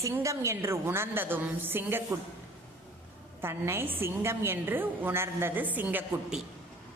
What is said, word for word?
சிங்கம் என்று உணர்ந்ததும் சிங்கக்குட்டி தன்னை சிங்கம் என்று உணர்ந்தது சிங்கக்குட்டி.